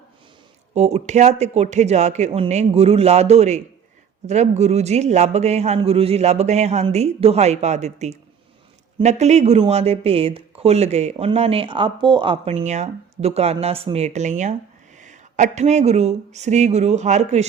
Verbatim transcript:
ਉਹ ਉੱਠਿਆ ਤੇ ਕੋਠੇ ਜਾ ਕੇ ਉਹਨੇ ਗੁਰੂ ਲਾਦੋਰੇ ਮਤਲਬ ਗੁਰੂ ਜੀ ਲੱਭ ਗਏ ਹਨ ਗੁਰੂ ਜੀ ਲੱਭ ਗਏ ਹਨ ਦੀ ਦੁਹਾਈ ਪਾ ਦਿੱਤੀ। ਨਕਲੀ ਗੁਰੂਆਂ ਦੇ ਭੇਦ ਖੁੱਲ੍ਹ ਗਏ। ਉਹਨਾਂ ਨੇ ਆਪੋ ਆਪਣੀਆਂ ਦੁਕਾਨਾਂ ਸਮੇਟ ਲਈਆਂ। ਅੱਠਵੇਂ ਗੁਰੂ ਸ੍ਰੀ ਗੁਰੂ ਹਰਕ੍ਰਿਸ਼ਨ